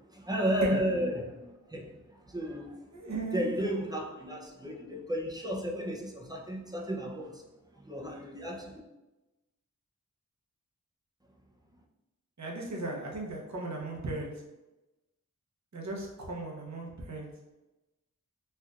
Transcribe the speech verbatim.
哎哎哎哎，就对对他比那是有一点点关于校车会类似什么三天三天马步有还有actually Yeah, these things are, I think they're common among parents. They're just common among parents.